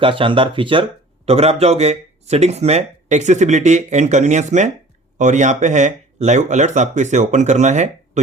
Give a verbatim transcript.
का शानदार फीचर। तो अगर आप जाओगे सेटिंग्स में, एक्सेसिबिलिटी एंड कन्वीनियंस में, और यहाँ पे है लाइव अलर्ट्स, आपको इसे ओपन करना है। तो